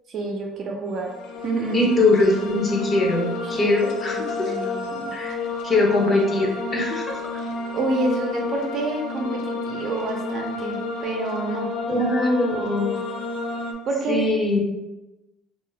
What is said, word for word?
Sí, yo quiero jugar. Y tú, Ruth, sí quiero, quiero, quiero competir. Uy, es un deporte competitivo bastante, pero no. Claro, Porque sí,